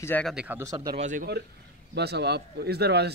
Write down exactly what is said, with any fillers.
जाएगा। दिखा दो सर दरवाजे को। और बस अब आप इस दरवाजे